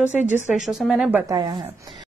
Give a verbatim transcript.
से जिस रेशो से मैंने बताया है।